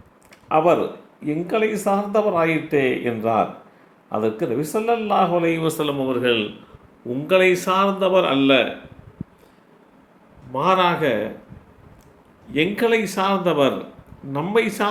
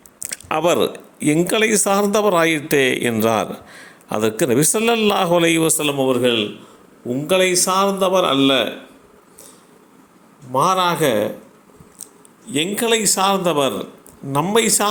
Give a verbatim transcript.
அவர் எங்களை சார்ந்தவராயிற்றே என்றார். அதற்கு நபி ஸல்லல்லாஹு அலைஹி வஸல்லம் அவர்கள், உங்களை சார்ந்தவர் அல்ல, மாறாக எங்களை சார்ந்தவர், நம்மை சார்ந்த